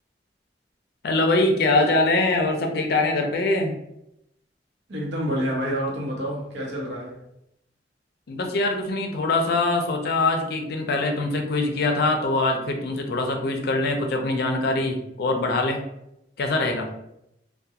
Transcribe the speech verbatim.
Hello भाई, क्या हाल चाल है? और सब ठीक ठाक है घर पे? एकदम बढ़िया भाई। और तुम बताओ क्या चल रहा है। बस यार कुछ नहीं, थोड़ा सा सोचा आज कि एक दिन पहले तुमसे क्विज किया था तो आज फिर तुमसे थोड़ा सा क्विज कर लें, कुछ अपनी जानकारी और बढ़ा लें। कैसा रहेगा?